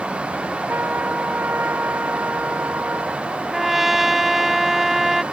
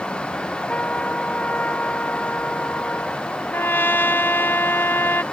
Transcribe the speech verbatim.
(no speech)